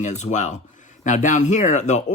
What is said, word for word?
as well. Now down here, the